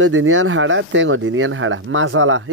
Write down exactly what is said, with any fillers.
Dinian hada tengo dinian hada masalah